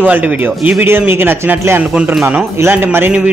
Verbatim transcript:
ఇవాల్టి వీడియో ఈ వీడియో మీకు నచ్చినట్లే అనుకుంటున్నాను. ఇలాంటి మరిన్ని